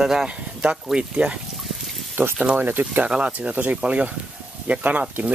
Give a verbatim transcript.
Tätä duckweetia tuosta noin, ne tykkää kalat sitä tosi paljon ja kanatkin